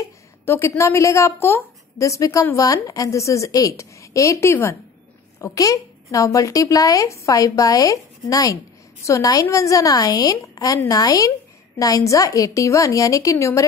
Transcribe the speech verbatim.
तो कितना मिलेगा आपको? This become one and this is eight, eighty one. Okay, now multiply five by nine. So nine one जा nine and nine nine जा eighty one, यानी कि न्यूमरेटर